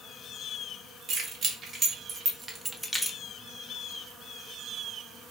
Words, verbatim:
(no speech)